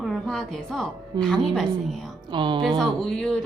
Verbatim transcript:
화 돼서 당이 음. 발생해요. 어. 그래서 우유를